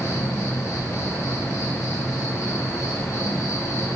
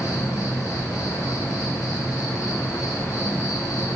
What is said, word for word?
(no speech)